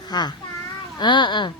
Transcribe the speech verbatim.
ค่ะเออเออ